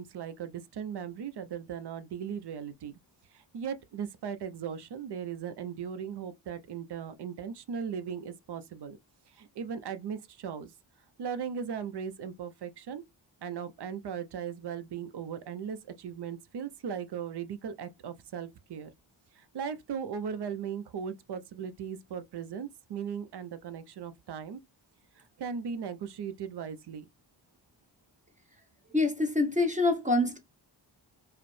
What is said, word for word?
like a distant memory rather than a daily reality. Yet, despite exhaustion, there is an enduring hope that inter- intentional living is possible, even amidst chores. Learning is embrace imperfection and, op- and prioritize well being over endless achievements feels like a radical act of self care. Life, though overwhelming, holds possibilities for presence, meaning, and the connection of time can be negotiated wisely. Yes, the sensation of const-